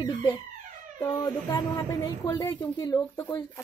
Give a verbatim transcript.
डिब्बे, तो दुकान वहाँ पे नहीं खोल रहे क्योंकि लोग तो कोई